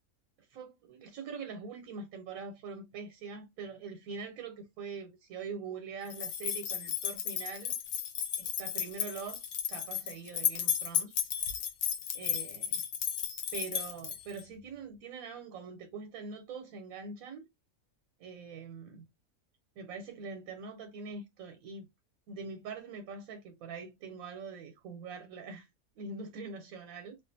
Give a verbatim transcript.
Fue, yo creo que las últimas temporadas fueron pésimas, pero el final creo que fue, si hoy googleas la serie con el peor final, está primero Lost, capaz seguido de Game of Thrones. Eh, pero, pero sí tienen, tienen algo en común, te cuesta, no todos se enganchan. Eh, Me parece que el internauta tiene esto y de mi parte me pasa que por ahí tengo algo de juzgar la, la industria nacional.